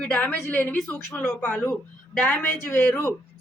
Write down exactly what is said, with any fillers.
Damage లేనివి సూక్ష్మ లోపాలు. డ్యామేజ్ వేరు,